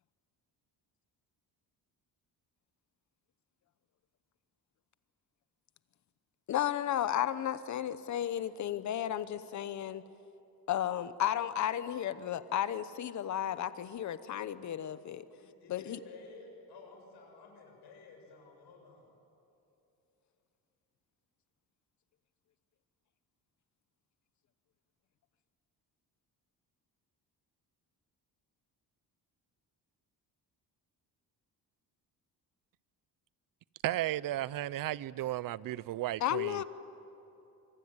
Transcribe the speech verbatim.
No, no, no. I'm not saying it saying anything bad. I'm just saying um, I don't. I didn't hear the. I didn't see the live. I could hear a tiny bit of it, but he. Oh, I'm sorry. I'm in a bad zone. Hold on. Hey there, honey. How you doing, my beautiful white I'm queen? Not,